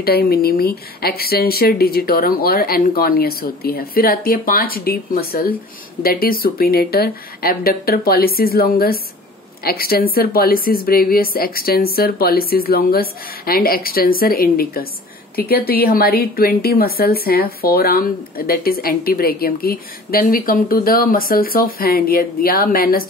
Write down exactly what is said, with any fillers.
Minimi, extensor digitorum और एनकॉनियस होती है। फिर आती है पांच deep muscle, that is supinator, abductor pollicis longus, extensor pollicis Bravais, extensor pollicis longus and extensor indicus. ठीक है, तो ये हमारी ट्वेंटी मसल्स हैं फोर आर्म दैट इज एंटीब्रेकियम की। Then we come to the muscles of hand या minus